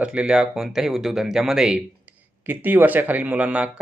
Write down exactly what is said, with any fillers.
असलेल्या कोणत्याही उद्योगधंद्यामध्ये किती वर्षाखालील मुलांना